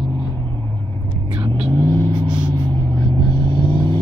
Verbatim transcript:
Cut.